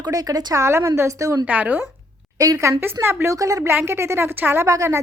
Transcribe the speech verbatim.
కూడా ఇక్కడ చాలా మంది వస్తూ ఉంటారు. ఇక్కడ కనిపిస్తున్న బ్లూ కలర్ బ్లాంకెట్ అయితే నాకు చాలా బాగా నచ్చింది.